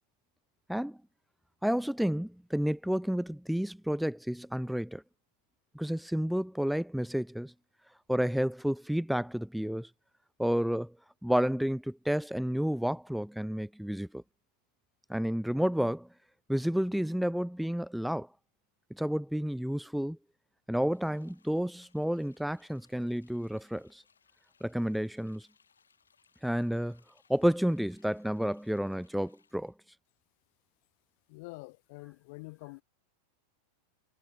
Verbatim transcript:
And I also think the networking with these projects is underrated because a simple, polite messages or a helpful feedback to the peers or uh, volunteering to test a new workflow can make you visible. And in remote work, visibility isn't about being loud, it's about being useful. And over time, those small interactions can lead to referrals, recommendations, and uh, opportunities that never appear on a job boards. Yeah, and when you come